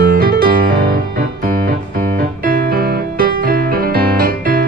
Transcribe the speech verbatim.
(no speech)